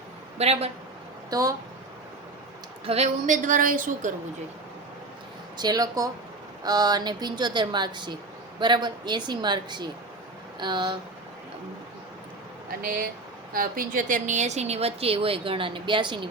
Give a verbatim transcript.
બરાબર. તો હવે ઉમેદવારોએ શું કરવું જોઈએ? જે લોકો ને પંચોતેર માર્કશીટ, બરાબર, એંસી માર્કશીટ અને પંચોતેરની એંસીની વચ્ચે હોય ઘણાને બ્યાસીની